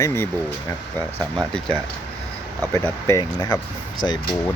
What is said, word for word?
ไม่มีโบนะครับก็สามารถที่จะเอาไปดัดแปลงนะครับใส่โบ